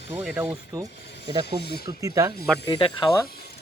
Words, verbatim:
তো এটা উস্তু, এটা খুব একটু তিতা, বাট এটা খাওয়া